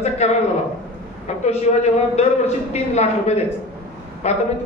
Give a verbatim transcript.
करार झाला आणि तो शिवाय जेव्हा दरवर्षी तीन लाख रुपये द्यायचा. आता मी